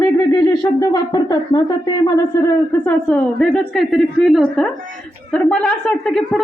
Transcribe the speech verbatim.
वेगवेगळे जे शब्द वापरतात ना तर ते मला सर कसं असं वेगळंच काहीतरी फील होतं. तर मला असं वाटतं की